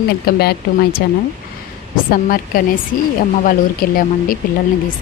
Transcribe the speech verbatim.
Welcome back to my channel. సమ్మర్కి అనేసి అమ్మ వాళ్ళ ఊరికి వెళ్ళామండి పిల్లల్ని తీసుకు